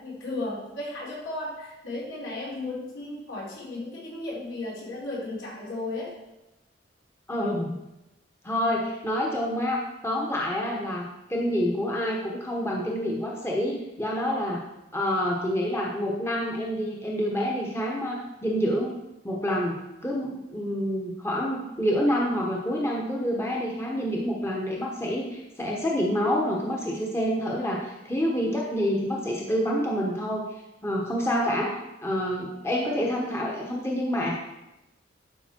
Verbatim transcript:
thì thường gây hại cho con. Đấy, nên là em muốn, ưm, hỏi chị về những cái kinh nghiệm vì là chị là người từng trải rồi ấy. Ừ. Thôi, nói chung á, tóm lại á là kinh nghiệm của ai cũng không bằng kinh nghiệm bác sĩ. Do đó là, ờ, chị nghĩ là một năm em đi em đưa bé đi khám á, dinh dưỡng một lần, cứ, ừm, khoảng giữa năm hoặc là cuối năm cứ đưa bé đi khám dinh dưỡng một lần để bác sĩ sẽ xét nghiệm máu, rồi các bác sĩ sẽ xem thử là thiếu vi chất gì thì bác sĩ sẽ tư vấn cho mình thôi. Ờ, không sao cả, ờ, em có thể tham khảo thông tin trên mạng.